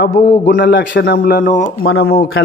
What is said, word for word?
ప్రభువు గుణలక్షణములను మనము